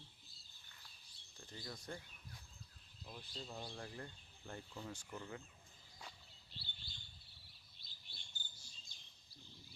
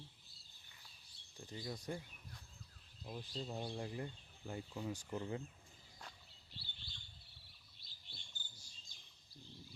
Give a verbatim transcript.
তো ঠিক আছে, অবশ্যই ভালো লাগলে লাইক কমেন্টস করবেন।